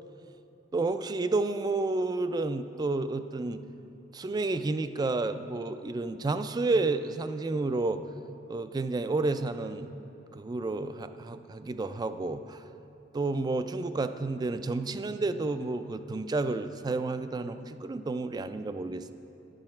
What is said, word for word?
또 혹시 이 동물은 또 어떤 수명이 기니까 뭐 이런 장수의 상징으로 어 굉장히 오래 사는 그거로 하, 하- 하기도 하고 또 뭐 중국 같은 데는 점치는 데도 뭐 그 등짝을 사용하기도 하는 혹시 그런 동물이 아닌가 모르겠습니다.